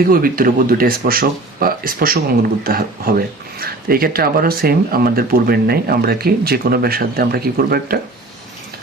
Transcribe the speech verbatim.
ওই বৃত্তের উপর দুটো স্পর্শক বা স্পর্শক অঙ্কন করতে হবে। তো এই ক্ষেত্রে আবারও সেম আমাদের পূর্বের নেই, আমরা কি যে কোনো ব্যাসার্ধে আমরা কি করব একটা